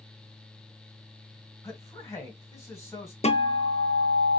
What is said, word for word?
But Frank, this is so...